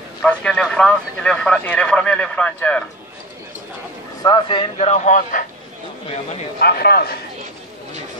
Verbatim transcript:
Parce que la France, il a fermé les frontières. Ça, c'est une grande honte à France.